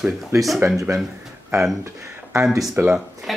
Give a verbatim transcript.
with Lucy Benjamin and Andy Spiller.